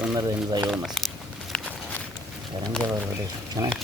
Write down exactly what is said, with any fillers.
Onlara da henüz ayı olmasın. Karınca var burada iki tane.